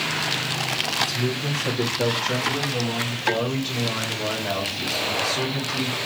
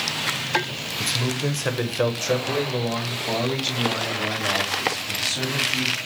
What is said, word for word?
Its movements have been felt trembling along the far-reaching line of our analysis, with the certainty